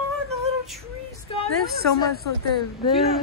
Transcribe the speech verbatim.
Oh, the little trees, guys. There's so much like this.